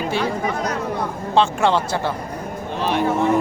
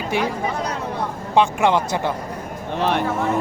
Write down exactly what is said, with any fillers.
পাকড়া বাচ্চাটা